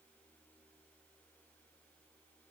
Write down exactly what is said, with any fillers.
(no speech)